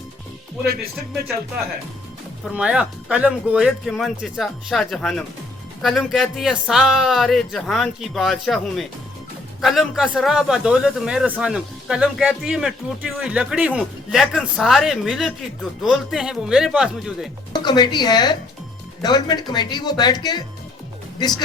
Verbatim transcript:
पूरे डिस्ट्रिक्ट में चलता है। फरमाया कलम गोयद के मन चिचा शाहजहानम, कलम कहती है सारे जहान की बादशाह हूँ मैं, कलम का सराबा दौलत में रसानम, कलम कहती है मैं टूटी हुई लकड़ी हूँ लेकिन सारे मिल की जो दौलतें हैं वो मेरे पास मौजूद है। तो कमेटी है डेवलपमेंट कमेटी, वो बैठ के डिस्कस